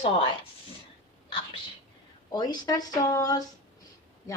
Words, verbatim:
sauce. Oyster sauce.